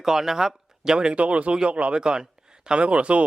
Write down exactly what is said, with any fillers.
ก่อนนะครับยังไม่ถึงตัวคู่ต่อสู้ยกล้อไปก่อนทำให้คู่ต่อสู้